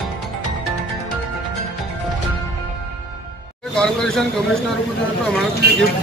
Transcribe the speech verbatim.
corporation commissioner को जो है तो हमारे गिफ्ट